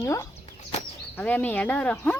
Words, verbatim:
હવે અમે એડારો હા